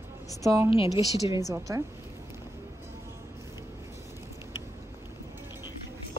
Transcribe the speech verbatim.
sto, nie, dwieście dziewięć złotych.